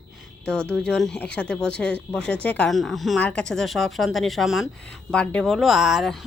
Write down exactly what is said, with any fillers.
তো দুজন একসাথে বসে বসেছে, কারণ মার কাছে তো সব সন্তানই সমান, বার্থডে বলো আর